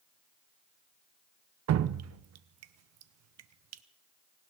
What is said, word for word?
(no speech)